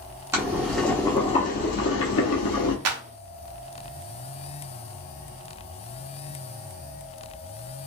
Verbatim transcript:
(no speech)